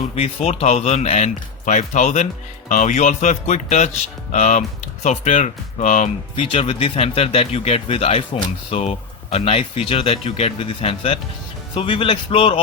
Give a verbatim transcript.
rupees four thousand and five thousand. Uh, you also have quick touch um, software um, feature with this handset that you get with iPhone. So a nice feature that you get with this handset. So we will explore all